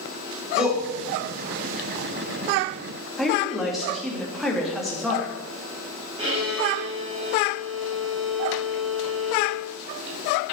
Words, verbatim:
Oh. I realized that even a pirate has his art.